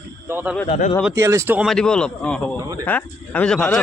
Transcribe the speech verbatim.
তিয়াল্লিছটো কমাই দিব অলপ। হা আমি যে ভাত